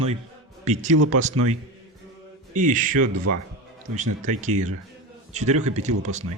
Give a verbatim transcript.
пятилопастной и еще два, точно такие же, четырех- и пятилопастной.